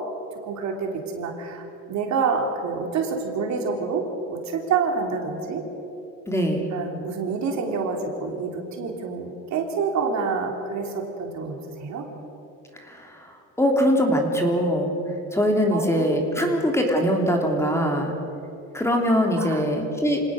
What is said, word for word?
조금 그럴 때도 있지만 내가 그 어쩔 수 없이 물리적으로 뭐 출장을 간다든지 네. 그런 무슨 일이 생겨 가지고 이 루틴이 좀 깨지거나 그랬었던 적은 없으세요? 어 그런 적 많죠. 저희는 어. 이제 한국에 다녀온다든가 그러면 아. 이제 쉴